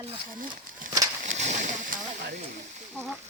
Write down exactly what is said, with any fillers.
Ano ka ni? Ada tawa. Oo.